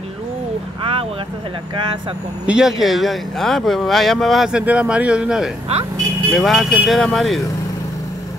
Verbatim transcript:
Luz, agua, gastos de la casa, comida. ¿Y ya qué? Ya, ah, pues ya me vas a ascender a marido de una vez. ¿Ah? ¿Me vas a ascender a marido?